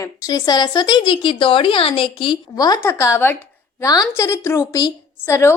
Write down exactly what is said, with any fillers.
श्री सरस्वती जी की दौड़ी आने की वह थकावट रामचरित रूपी सरोवर